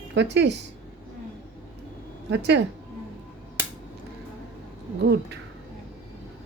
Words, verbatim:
করছিস? হচ্ছে? গুড।